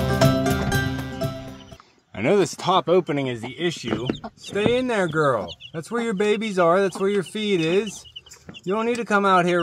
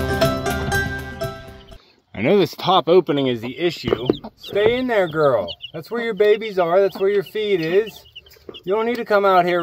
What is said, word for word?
I know this top opening is the issue. Stay in there, girl. That's where your babies are. That's where your feed is. You don't need to come out here